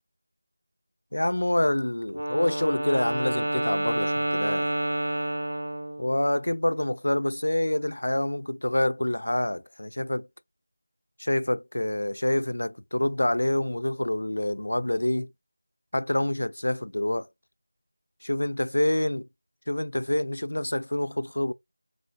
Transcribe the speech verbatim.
يا عم هو ال... هو الشغل كده يا عم، لازم تتعب برضه عشان تلاقي. واكيد برضه مختار، بس هي دي الحياة وممكن تغير كل حاجة. انا شايفك شايفك آه، شايف انك ترد عليهم وتدخل المقابلة دي حتى لو مش هتسافر دلوقتي. شوف انت فين شوف انت فين شوف نفسك فين وخد خبرة.